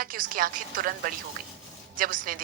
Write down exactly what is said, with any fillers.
कि उसकी आंखें तुरंत बड़ी हो गई जब उसने